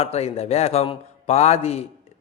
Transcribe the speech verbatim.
மற்ற இந்த வேகம் பாதி